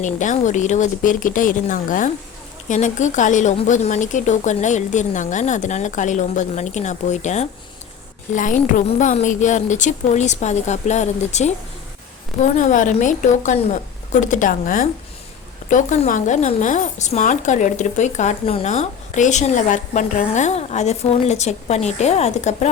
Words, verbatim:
பண்ணிட்டேன். ஒரு இருபது பேர்கிட்ட இருந்தாங்க. எனக்கு காலையில் ஒம்பது மணிக்கு டோக்கனில் எழுதியிருந்தாங்க. நான் அதனால் காலையில் ஒம்பது மணிக்கு நான் போயிட்டேன். லைன் ரொம்ப அமைதியாக இருந்துச்சு, போலீஸ் பாதுகாப்புலாம் இருந்துச்சு. போன வாரமே டோக்கன் கொடுத்துட்டாங்க. டோக்கன் வாங்க நம்ம ஸ்மார்ட் கார்டு எடுத்துகிட்டு போய் காட்டினோன்னா ரேஷனில் ஒர்க் பண்ணுறவங்க அதை ஃபோனில் செக் பண்ணிவிட்டு அதுக்கப்புறம்